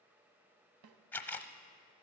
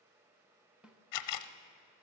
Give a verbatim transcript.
(no speech)